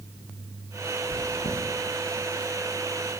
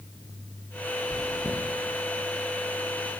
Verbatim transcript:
(no speech)